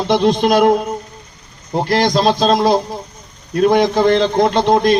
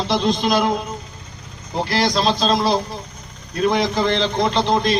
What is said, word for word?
అంతా చూస్తున్నారు. ఒకే సంవత్సరంలో ఇరవై ఒక్క వేల కోట్లతోటి